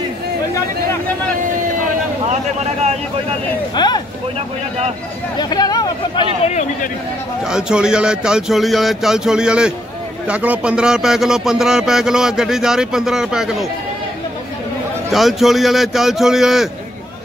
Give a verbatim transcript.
हाँ तो बनेगा जी, कोई गल नहीं, कोई ना कोई ना जा देख लिया ना, पहली बोरी होगी तेरी। चल छोली वाले, चल छोली वाले, चल छोली वाले, चक लो पंद्रह रुपए किलो, पंद्रह रुपए किलो गड्डी जा रही, पंद्रह रुपए किलो। चल छोली वाले, चल छोली वाले।